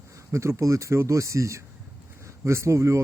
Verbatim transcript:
митрополит Феодосій висловлював